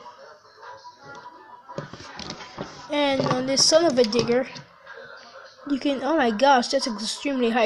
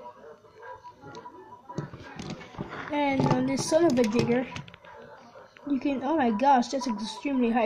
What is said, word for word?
And on this son of a digger, you can, oh my gosh, that's extremely high